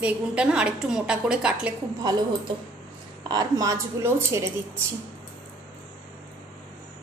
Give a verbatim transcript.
বেগুনটা না আরেকটু মোটা করে কাটলে খুব ভালো হতো। আর মাছগুলোও ছেড়ে দিচ্ছি।